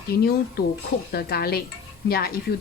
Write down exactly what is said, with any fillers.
continue to cook the garlic. Yeah, if you